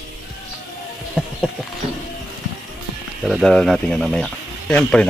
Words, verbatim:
Dala-dala natin yan mamaya. Siyempre